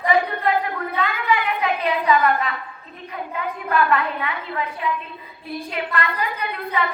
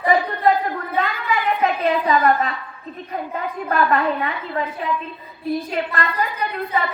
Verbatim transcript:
कर्तृत्वाचं गुणगान करण्यासाठी असावा का? किती खंताची बाब आहे ना की वर्षातील तीनशे पासष्ट दिवसात